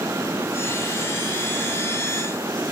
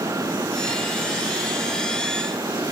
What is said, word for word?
(no speech)